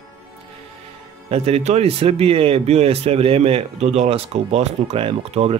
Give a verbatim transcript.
Na teritoriji Srbije bio je sve vrijeme do dolaska u Bosnu krajem oktobra